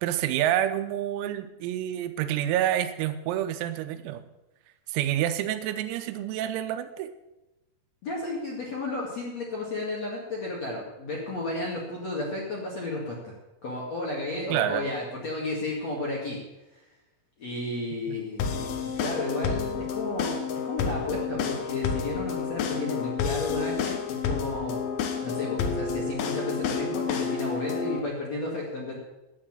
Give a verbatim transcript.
Pero sería como el... y- porque la idea es de un juego que sea entretenido. ¿Seguiría siendo entretenido si tú pudieras leer la mente? Ya sabéis que dejémoslo sin la capacidad de leer la mente, pero claro, ver cómo varían los puntos de afecto en base a mi respuesta. Como, oh, la cagué, o oh, Claro. ya, pues tengo que seguir como por aquí. Y claro, igual es como, es como la apuesta, porque si bien uno quizás lo tiene muy claro más, es como, no sé, pues, quizás si así muchas veces lo mismo, pues termina aburriendo y vais perdiendo afecto en vez